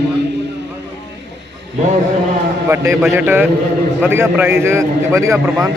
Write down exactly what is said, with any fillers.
ਵੱਡੇ ਬਜਟ, ਵਧੀਆ ਪ੍ਰਾਈਜ਼ ਤੇ ਵਧੀਆ ਪ੍ਰਬੰਧ